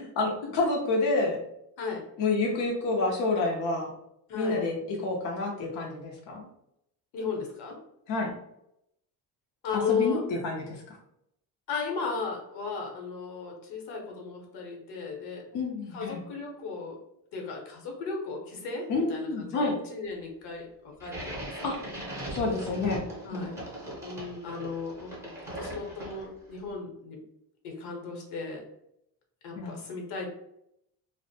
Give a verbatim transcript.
あの、家族で、はい。もうゆくゆくは将来は、みんはい。なで行こうかなっていう感じですか？日本ですか？はい。遊びにっあのていう感じですか？あ、今は、あの、小さい子供がふたりいて、で、うん、はい。家族旅行っていうか、家族旅行、帰省うみたいな感ん、じでいはい。ちねんにいっかいは帰ってるんですけあ、ど。そうですよね。うん。はい。うん、あの、お私の夫も日本にに感動して、やっぱうん。住みたい